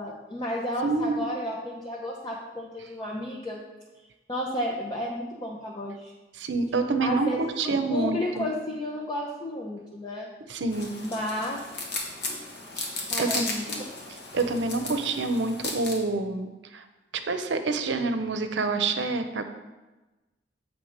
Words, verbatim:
Mas, nossa, agora Sim, eu aprendi a gostar por conta de uma amiga. Nossa, é, é muito bom o pagode. sim, eu também Às não vezes, curtia pro público, muito. assim, eu não gosto muito, né? Sim, Mas, eu, cara, é muito tam- bom. eu também não curtia muito o. Tipo, esse, esse gênero musical axé,